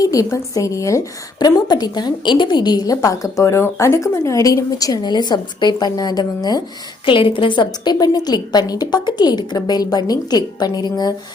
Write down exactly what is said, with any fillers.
Deepak serial promo பற்றி தான் இந்த வீடியோவில் பார்க்க போகிறோம். அதுக்கு முன்னாடி நம்ம சேனலை சப்ஸ்கிரைப் பண்ணாதவங்க கீழே இருக்கிற சப்ஸ்கிரைப் பண்ண கிளிக் பண்ணிவிட்டு பக்கத்தில் இருக்கிற பெல் பட்டனை கிளிக் பண்ணிடுங்க.